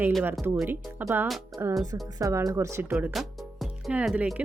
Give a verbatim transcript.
നെയ്യിൽ വറുത്ത് കോരി. അപ്പോൾ ആ സവാള കുറച്ചിട്ട് കൊടുക്കാം. ഞാൻ അതിലേക്ക്